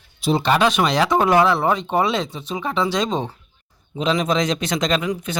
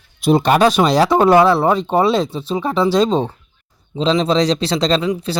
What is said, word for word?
চুল কাটার সময় এত লড়া লড়ি করলে তো চুল কাটান যাইব। ঘুরানোর পরে এই যে পিছন থেকে কাটবেন, পিছন